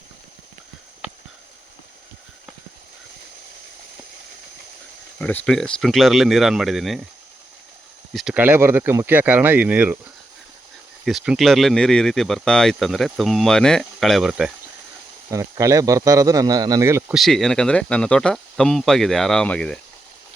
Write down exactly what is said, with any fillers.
ನೋಡಿ, ಸ್ಪ್ರಿ ಸ್ಪ್ರಿಂಕ್ಲರಲ್ಲಿ ನೀರು ಆನ್ ಮಾಡಿದ್ದೀನಿ. ಇಷ್ಟು ಕಳೆ ಬರೋದಕ್ಕೆ ಮುಖ್ಯ ಕಾರಣ ಈ ನೀರು. ಈ ಸ್ಪ್ರಿಂಕ್ಲರಲ್ಲಿ ನೀರು ಈ ರೀತಿ ಬರ್ತಾ ಇತ್ತಂದರೆ ತುಂಬಾ ಕಳೆ ಬರುತ್ತೆ. ನನ್ನ ಕಳೆ ಬರ್ತಾ ಇರೋದು ನನ್ನ ನನಗೆ ಖುಷಿ, ಏನಕ್ಕಂದರೆ ನನ್ನ ತೋಟ ತಂಪಾಗಿದೆ, ಆರಾಮಾಗಿದೆ.